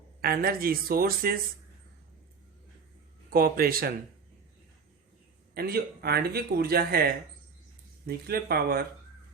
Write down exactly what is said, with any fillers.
energy sources corporation, यानी जो आणविक ऊर्जा है न्यूक्लियर पावर